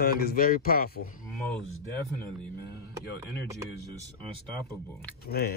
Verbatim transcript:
is very powerful. Most definitely, man. Your energy is just unstoppable. Man.